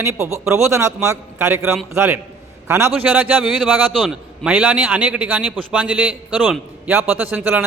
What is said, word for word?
आणि प्रबोधनात्मक कार्यक्रम झाले। खानापूर शहराच्या विविध भागातून महिलांनी अनेक ठिकाणी पुष्पांजली करून या पथसंचलनात